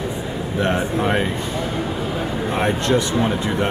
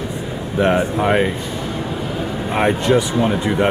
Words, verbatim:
that I I just want to do that